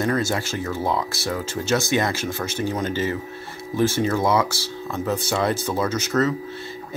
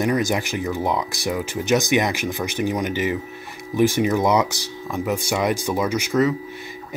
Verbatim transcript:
center is actually your lock. So to adjust the action, the first thing you want to do, loosen your locks on both sides, the larger screw,